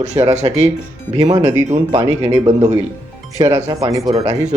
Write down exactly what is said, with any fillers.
शहरासाठी भीमा नदीतून पाणी घेणे बंद होईल. शहराचा पाणी पुरवठाही